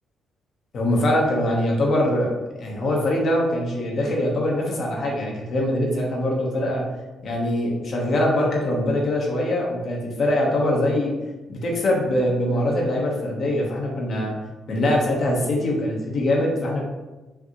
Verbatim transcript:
هم فعلا كانوا يعني يعتبر، يعني هو الفريق ده ما كانش داخل يعتبر ينافس على حاجه، يعني كانت ريال مدريد ساعتها برضو فرقه يعني شغاله ببركه ربنا كده شويه، وكانت الفرقه يعتبر زي بتكسب ب- بمهارات اللعيبه الفرديه. فاحنا كنا بنلعب ساعتها السيتي، وكان السيتي جامد، فاحنا